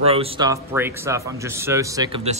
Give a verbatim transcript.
throw stuff, break stuff. I'm just so sick of this